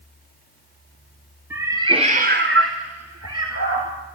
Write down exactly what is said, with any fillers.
(no speech)